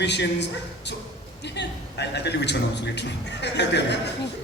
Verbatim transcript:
Missions. So I'll, I'll tell you which one also later.